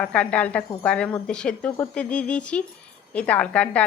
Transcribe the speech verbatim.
তারকার ডালটা কুকারের মধ্যে সেদ্ধ করতে দিয়ে দিয়েছি। এই তারকার ডাল